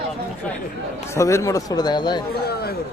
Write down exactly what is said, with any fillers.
সবের মোটর ছোট দেখা যায়।